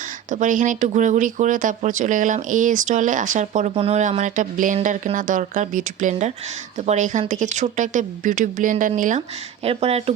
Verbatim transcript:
তারপর এখানে একটু ঘোরাঘুরি করে তারপর চলে গেলাম এই স্টলে। আসার পর মনে হলো আমার একটা ব্লেন্ডার কেনা দরকার, বিউটি ব্লেন্ডার। তারপর এখান থেকে ছোট্ট একটা বিউটি ব্লেন্ডার নিলাম। এরপর একটু